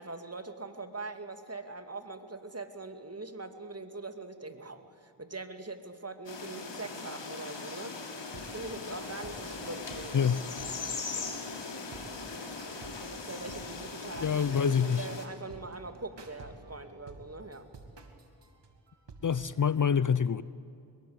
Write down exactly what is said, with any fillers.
Also Leute kommen vorbei, irgendwas fällt einem auf, man guckt, das ist jetzt so nicht mal unbedingt so, dass man sich denkt, wow, mit der will ich jetzt sofort einen Sex haben oder so, ne? Das will ich jetzt auch gar nicht so schwierig. Ja. Ja, weiß ich nicht. Der einfach nur mal einmal guckt, der Freund oder so, ne? Ja. Das ist meine Kategorie.